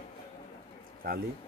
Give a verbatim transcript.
काली